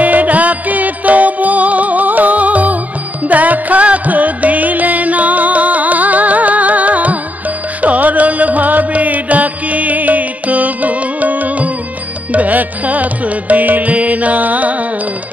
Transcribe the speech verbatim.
ডাকি তবু দেখা তো দিলে না, সরল ভাবে ডাকি তবু দেখা তো দিলে না।